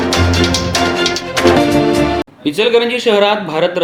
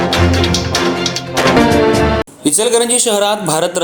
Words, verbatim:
इचलकरंजी शहरात भारत